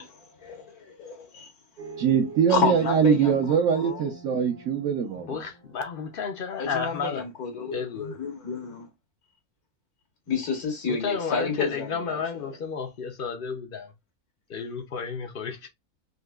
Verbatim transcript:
جدی ولی علی بیازار باید یه تست آی کیو بده بابا. من هوتن چقدر احمقم. بیست و سه سی و یک سری تلگرام به من گفته مافیا ساده بودم. داری رو پایی میخورید.